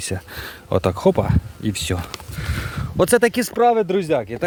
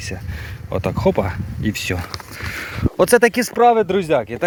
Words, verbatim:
Отак, хопа, і все. Оце такі справи, друзяки.